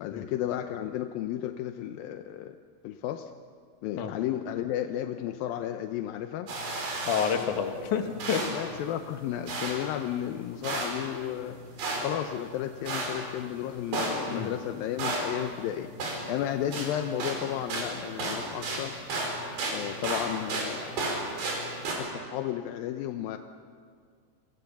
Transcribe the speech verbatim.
بعد كده بقى كان عندنا كمبيوتر كده في في الفصل اه عليه عليه لعبه مصارعه اللي هي القديمه، عارفها؟ اه عارفها طبعا. بس بقى كنا كنا بنلعب المصارعه دي خلاص. ثلاث ايام ثلاث ايام بنروح المدرسه. ده ايام ايام ابتدائي. ايام اعدادي بقى الموضوع طبعا لا كان معروف اكتر. آه، طبعا صحابي اللي في اعدادي هم